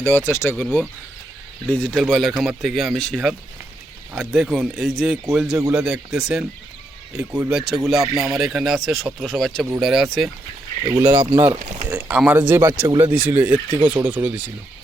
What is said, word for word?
দেওয়ার চেষ্টা করব ডিজিটাল ব্রয়লার খামার থেকে আমি শিহাব। আর দেখুন এই যে কোয়েল যেগুলো দেখতেছেন, এই কোয়েল বাচ্চাগুলো আপনার আমার এখানে আছে সতেরোশো বাচ্চা ব্রুডারে আছে। এগুলার আপনার আমার যে বাচ্চাগুলো দিছিল এর থেকেও ছোটো ছোটো দিছিল।